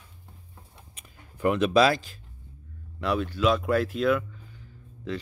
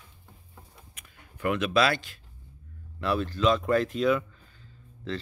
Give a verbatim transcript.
from the back. Now it's locked right here.